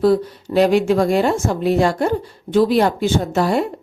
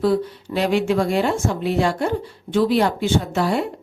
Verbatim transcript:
नैवेद्य वगैरह सब ले जाकर जो भी आपकी श्रद्धा है